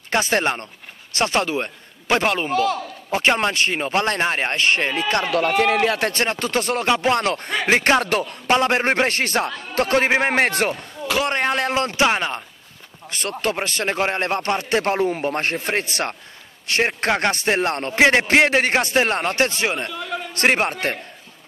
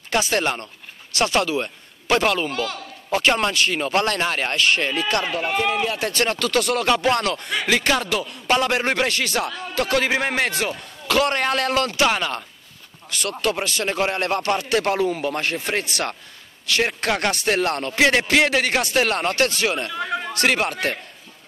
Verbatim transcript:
Castellano, salta due, poi Palumbo, occhio al mancino, palla in aria, esce, Liccardo la tiene lì, attenzione a tutto solo Capuano, Liccardo, palla per lui precisa, tocco di prima e mezzo, Coreale allontana, sotto pressione Coreale, va parte Palumbo, ma c'è Frezza, cerca Castellano, piede e piede di Castellano, attenzione, si riparte.